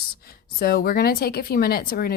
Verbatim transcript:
So we're going to take a few minutes and we're going to